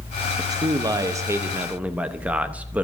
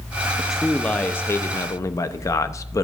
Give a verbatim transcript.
A true lie is hated not only by the gods, but